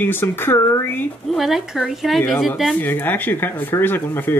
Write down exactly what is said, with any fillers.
Eating some curry. Ooh, I like curry. Can I yeah, visit I them? Yeah, actually, curry is like one of my favorite